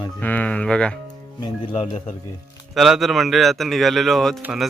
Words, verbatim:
हम्म बघा मेहंदी लावल्यासारखे. चला तर मंडळी आता निघालेलो आहोत फणस